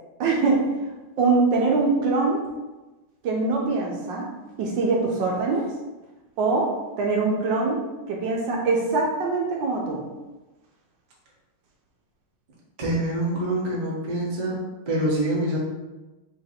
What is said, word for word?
un, tener un clon que no piensa y sigue tus órdenes, o tener un clon que piensa exactamente como tú. Tener un clon que no piensa, pero sigue mis órdenes.